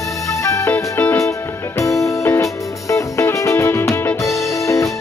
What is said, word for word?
(no speech)